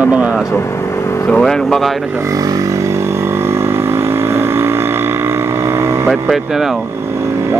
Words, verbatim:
mga aso. So ayan, kumakain na siya. Pait-pait niya na oh.